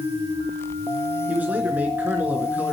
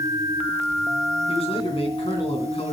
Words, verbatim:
He was later made colonel of a colored